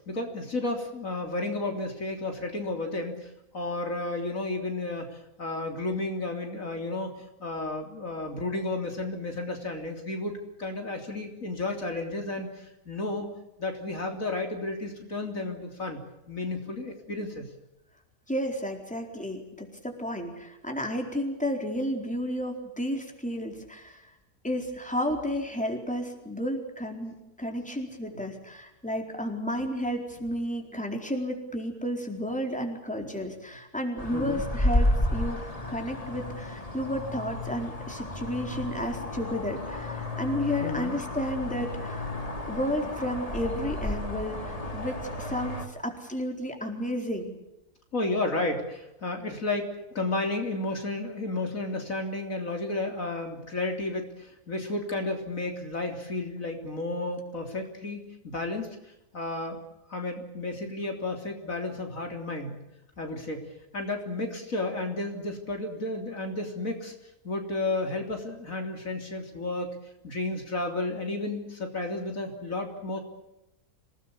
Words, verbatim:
because instead of uh, worrying about mistakes or fretting over them, or uh, you know even uh, uh, glooming, I mean uh, you know uh, uh, brooding over misun- misunderstandings, we would kind of actually enjoy challenges and know that we have the right abilities to turn them into fun, meaningful experiences. Yes, exactly. That's the point. And I think the real beauty of these skills is how they help us build con- connections with us. Like uh, mine helps me connection with people's world and cultures, and yours helps you connect with your thoughts and situation as together. And we here understand that world from every angle, which sounds absolutely amazing. Oh, you're right. Uh, it's like combining emotional emotional understanding and logical uh, clarity with which would kind of make life feel like more perfectly balanced. Uh, I mean, basically a perfect balance of heart and mind, I would say. And that mixture and this this part- the- and this mix would uh, help us handle friendships, work, dreams, travel, and even surprises with a lot more